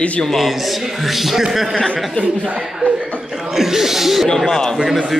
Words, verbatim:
Is your mom? Is your mom? We're gonna do.